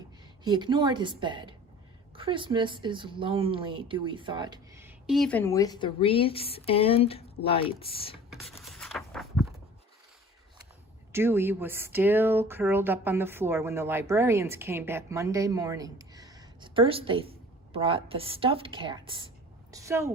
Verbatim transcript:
He ignored his bed. Christmas is lonely, Dewey thought, even with the wreaths and lights. Dewey was still curled up on the floor when the librarians came back Monday morning. First, they brought the stuffed cats. So